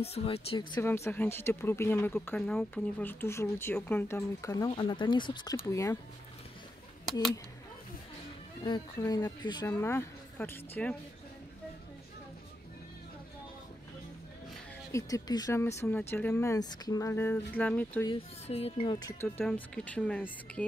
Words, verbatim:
Słuchajcie, chcę Wam zachęcić do polubienia mojego kanału, ponieważ dużo ludzi ogląda mój kanał, a nadal nie subskrybuje. I kolejna piżama, patrzcie. I te piżamy są na dziale męskim, ale dla mnie to jest jedno, czy to damski, czy męski.